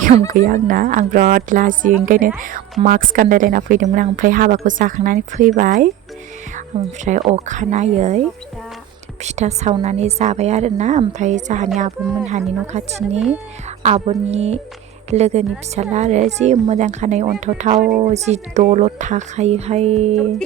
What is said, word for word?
नियम गैया आंना आं बिराद लाजियो ओंखायनो मास्क गानलायलायना फैदोंमोन आं ओमफ्राय हाबाखौ जाखांनानै फैबाय ओमफ्राय अखानायै फिथा सावनानै जाबाय आरोना ओमफ्राय जाहानि आब'मोनहानि न' खाथिनि आब'नि लोगोनि फिसाला आरो जि मोजां खानाय अनथावथाव जि दलद थाखायोहाय